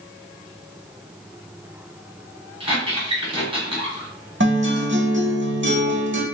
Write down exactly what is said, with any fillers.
(no speech)